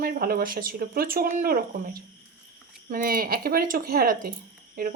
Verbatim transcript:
আমার ভালোবাসা ছিল প্রচণ্ড রকমের, মানে একেবারে চোখে হারাতে।